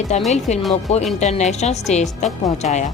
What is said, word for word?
तमिल फिल्मों को international stage तक पहुंचाया।